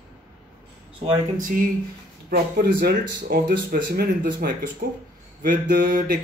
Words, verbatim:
So I can see proper results of the specimen in this microscope with the